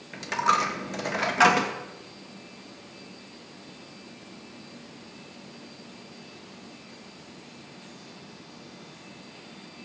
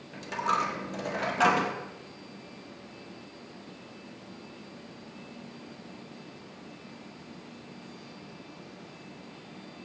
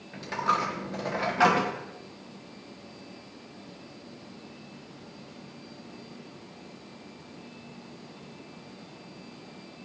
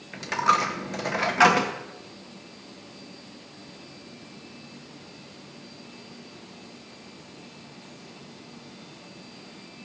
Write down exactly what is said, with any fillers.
(no speech)